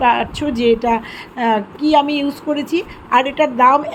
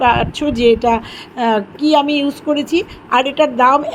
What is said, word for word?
পারছো যে এটা কি আমি ইউজ করেছি। আর এটার দাম